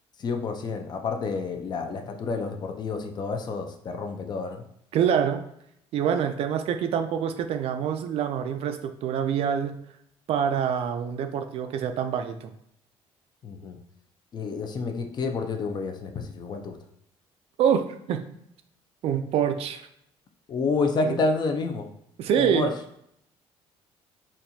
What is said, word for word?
cien por ciento. Aparte, la, la estatura de los deportivos y todo eso se te rompe todo, ¿no? Claro. Y bueno, el tema es que aquí tampoco es que tengamos la mejor infraestructura vial para un deportivo que sea tan bajito. Ujú. Y decime, ¿qué, qué deportivo te comprarías en específico? ¿Cuál te gusta? ¡Uh! Un Porsche. Uy, ¿sabes que está hablando del mismo? El Sí, Porsche.